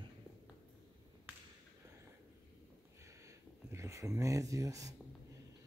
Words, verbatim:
de los remedios.